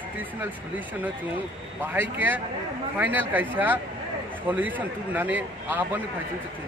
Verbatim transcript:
traditional solution जो बाहाय के फाइनल कैसा सल्यूशन तुमनाने आबन फाइजन